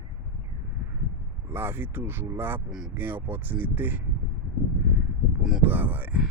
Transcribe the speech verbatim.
La vi toujou la pou nou gen opotinite pou nou travay.